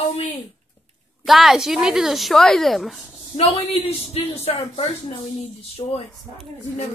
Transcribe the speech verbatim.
Oh, me. Guys, you need to destroy them. No, we need to. There's a certain person that we need to destroy. It's not gonna.